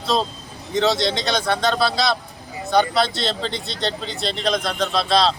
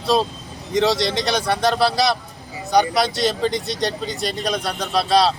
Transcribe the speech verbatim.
ఈరోజు ఎన్నికల సందర్భంగా సర్పంచ్, ఎంపీటీసీ, జెడ్పీటీసీ ఎన్నికల సందర్భంగా